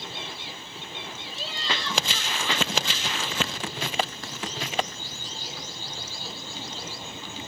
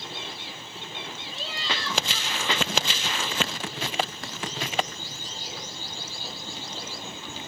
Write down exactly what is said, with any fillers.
(no speech)